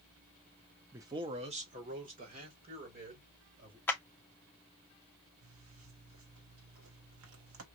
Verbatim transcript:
Before us arose the half pyramid of